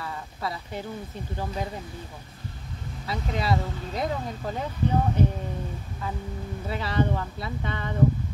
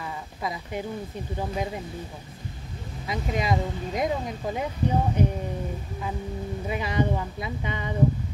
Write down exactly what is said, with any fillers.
para hacer un cinturón verde en Vigo. Han creado un vivero en el colegio, eh, han regado, han plantado.